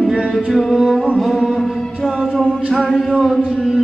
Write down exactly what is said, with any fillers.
也就家中常有之